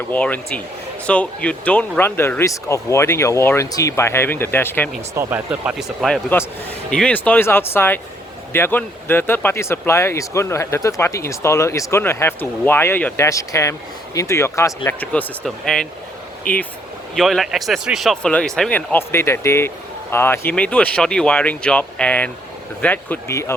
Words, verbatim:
warranty. So you don't run the risk of voiding your warranty by having the dash cam installed by a third-party supplier, because if you install this outside, they are going, the third-party supplier is going to, the third-party installer is going to have to wire your dash cam into your car's electrical system. And if your like, accessory shop fella is having an off day that day, uh, he may do a shoddy wiring job, and that could be a